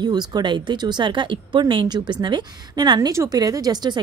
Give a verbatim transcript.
Use కూడా అయితే చూసారుగా. ఇప్పుడు నేను చూపిస్తున్నవి నేను అన్నీ చూపిలేదు, జస్ట్